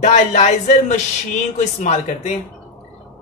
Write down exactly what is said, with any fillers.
Dialyser machine को इस्तेमाल करते हैं।